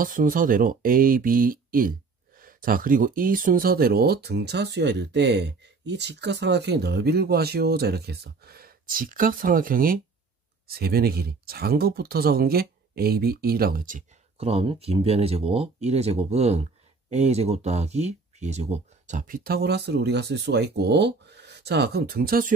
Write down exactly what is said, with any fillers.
순서대로 A, B, 일. 자, 그리고 이 순서대로 등차 수열일 때 이 직각삼각형의 넓이를 구하시오. 자, 이렇게 했어. 직각삼각형의 세변의 길이. 작은 것부터 적은 게 A, B, 일이라고 했지. 그럼 긴 변의 제곱, 일의 제곱은 A의 제곱 더하기 B의 제곱. 자, 피타고라스를 우리가 쓸 수가 있고. 자, 그럼 등차 수열